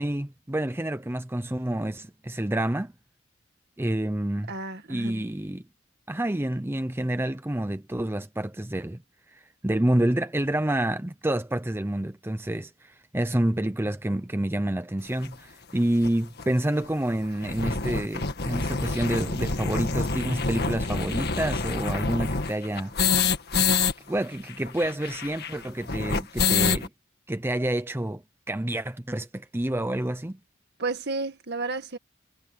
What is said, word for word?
Y bueno, el género que más consumo es, es el drama. em, Ah, ajá. y, ajá, y en, y en general como de todas las partes del, del mundo. El, dra- el drama de todas partes del mundo. Entonces, esas son películas que, que me llaman la atención. Y pensando como en, en este, en esta cuestión de, de favoritos, ¿tienes películas favoritas o alguna que te haya, bueno, que, que- que puedas ver siempre o que te, que te, que te haya hecho cambiar tu perspectiva o algo así? Pues sí, la verdad sí.